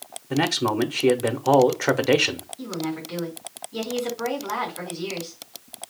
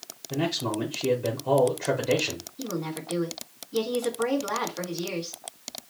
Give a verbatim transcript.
The next moment she had been all trepidation. He will never do it, yet he is a brave lad for his years.